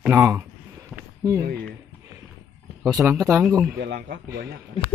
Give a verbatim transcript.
Nah, iya. Gak usah langkah tanggung. Tiga langkah kebanyakan.